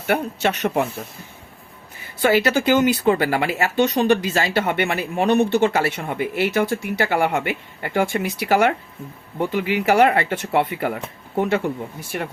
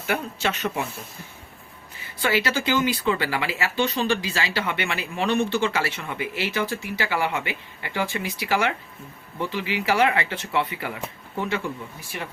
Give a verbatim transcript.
চারশো পঞ্চাশ। সো এটা তো কেউ মিস করবেন না, মানে এত সুন্দর ডিজাইনটা হবে, মানে মনোমুগ্ধকর কালেকশন হবে। এইটা হচ্ছে তিনটা কালার হবে, একটা হচ্ছে মিষ্টি কালার, বোতল গ্রিন কালার, আর একটা হচ্ছে কফি কালার। কোনটা খুলবো? মিষ্টিটা